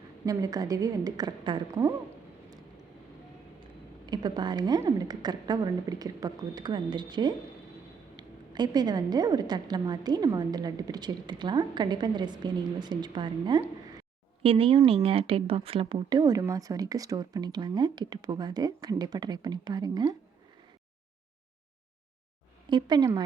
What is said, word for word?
நம்மளுக்கு அதுவே வந்து கரெக்டாக இருக்கும். இப்போ பாருங்கள், நம்மளுக்கு கரெக்டாக உருண்டை பிடிக்கிற பக்குவத்துக்கு வந்துருச்சு. இப்போ இதை வந்து ஒரு தட்டில் மாற்றி நம்ம வந்து லட்டு பிடிச்சி எடுத்துக்கலாம். கண்டிப்பாக இந்த ரெசிபியை நீங்களும் செஞ்சு பாருங்கள். இதையும் நீங்கள் டெட் பாக்ஸில் போட்டு ஒரு மாதம் வரைக்கும் ஸ்டோர் பண்ணிக்கலாங்க, கெட்டு போகாது. கண்டிப்பாக ட்ரை பண்ணி பாருங்கள். இப்போ நம்ம